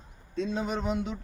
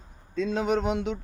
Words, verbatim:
তিন নম্বর বন্ধু